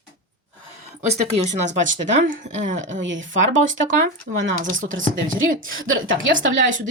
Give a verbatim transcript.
Ось такий ось у нас, бачите, да? Є фарба ось така, вона за сто тридцять дев'ять гривень. Так, я вставляю сюди